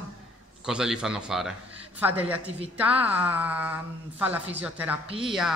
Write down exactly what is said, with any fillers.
Cosa gli fanno fare? Fa delle attività, fa la fisioterapia.